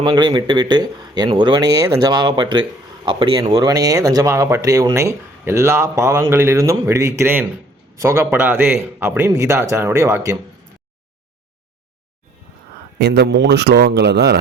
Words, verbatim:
கர்மங்களையும் விட்டுவிட்டு என் ஒருவனையே தஞ்சமாக பற்று. அப்படி என் ஒருவனையே தஞ்சமாக பற்றிய உன்னை எல்லா பாவங்களிலிருந்தும் விடுவிக்கிறேன், சோகப்படாதே அப்படின்னு கீதாச்சாரியனுடைய வாக்கியம். இந்த மூணு ஸ்லோகங்களை தான்